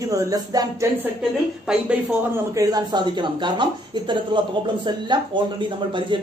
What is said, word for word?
Less than ten സെക്കൻഡിൽ pi by four എന്ന് നമുക്ക് എഴുതാൻ സാധിക്കണം. കാരണം ഇത്തരത്തിലുള്ള പ്രോബ്ലംസ് എല്ലാം ഓൾറെഡി നമ്മൾ പരിചയം